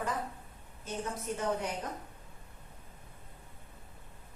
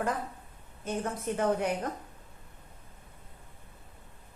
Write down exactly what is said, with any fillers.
थोड़ा एकदम सीधा हो जाएगा।